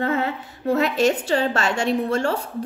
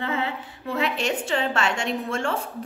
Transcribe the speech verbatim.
है वो है ester by the removal of